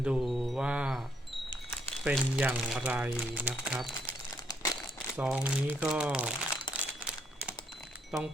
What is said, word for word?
ดูว่าเป็นอย่างไรนะครับซองนี้ก็ต้อง